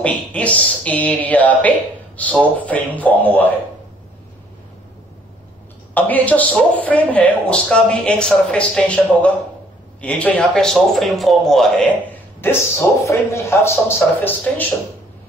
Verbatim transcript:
इस एरिया पे soap film form हुआ है। अब ये जो सोप फिल्म है उसका भी एक सरफेस टेंशन होगा। ये जो यहां पे सोप फिल्म फॉर्म हुआ है, this soap film will have some surface tension.